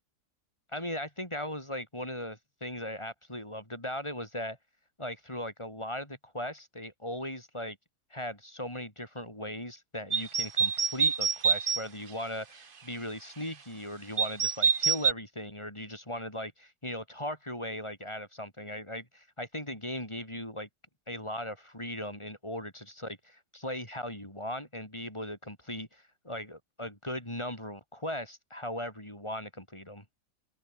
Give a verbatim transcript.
I mean, I think that was like one of the things I absolutely loved about it was that like through like a lot of the quests, they always like had so many different ways that you can complete a quest, whether you want to be really sneaky or do you want to just like kill everything or do you just want to like, you know, talk your way like out of something. I I I think the game gave you like a lot of freedom in order to just like play how you want and be able to complete like a good number of quests however you want to complete them.